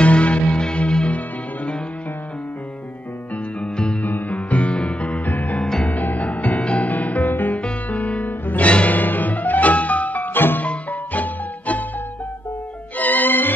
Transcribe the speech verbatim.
(no speech)